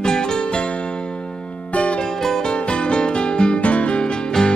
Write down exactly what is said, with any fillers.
(no speech)